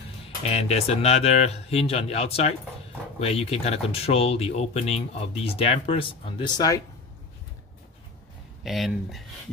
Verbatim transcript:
And there's another hinge on the outside where you can kind of control the opening of these dampers on this side. And